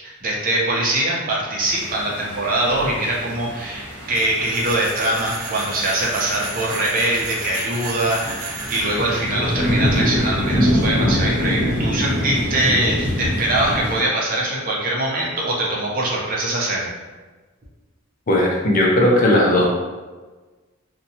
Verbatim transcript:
de este policía, participa en la temporada dos y mira cómo qué, qué giro de trama cuando se hace pasar por rebelde, que ayuda y luego al final los termina traicionando. Mira, eso fue demasiado increíble. ¿Tú sentiste, te esperabas que podía pasar eso en cualquier momento o te tomó por sorpresa esa escena? Pues yo creo que las dos.